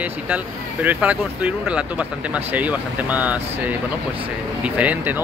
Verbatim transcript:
y tal, pero es para construir un relato bastante más serio, bastante más, eh, bueno, pues eh, diferente, ¿no?